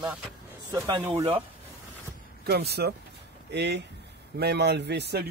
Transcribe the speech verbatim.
ce panneau-là, comme ça, et même enlever celui